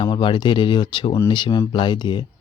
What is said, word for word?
আমার বাড়িতেই রেডি হচ্ছে উনিশ এম এম প্লাই দিয়ে।